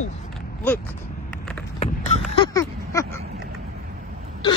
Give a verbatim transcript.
Look.